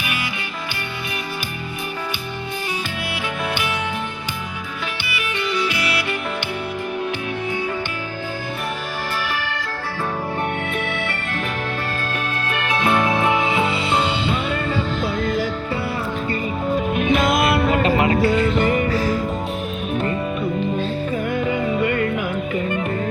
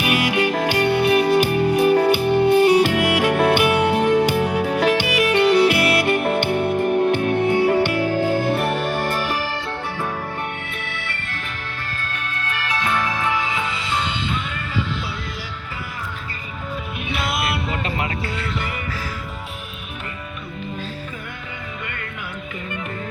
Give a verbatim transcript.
மணக்கு